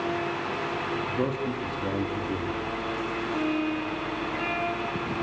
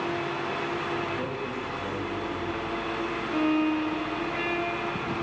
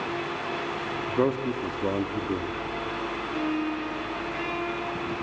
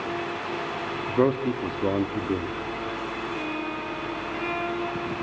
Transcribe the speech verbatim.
Justice is done today.